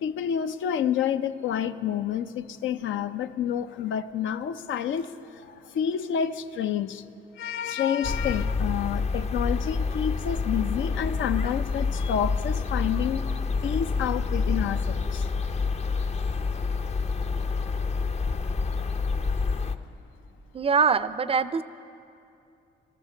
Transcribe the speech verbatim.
People used to enjoy the quiet moments which they have, but no, but now silence feels like strange, strange thing. Uh, technology keeps us busy, and sometimes that stops us finding peace out within ourselves. Yeah, but at the